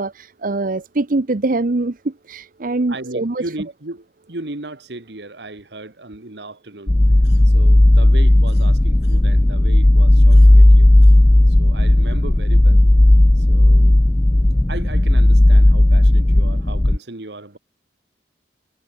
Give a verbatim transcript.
uh, speaking to them I and so mean, you much fun. need you you need not say dear. I heard on, in the afternoon. So the way it was asking food and the way it was shouting at you, so I remember very well. So I I can understand how passionate you are, how concerned you are about